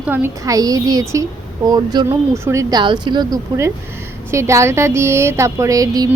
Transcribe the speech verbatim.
তো আমি খাইয়ে দিয়েছি। ওর জন্য মুসুরির ডাল ছিল দুপুরের, সেই ডালটা দিয়ে তারপরে ডিম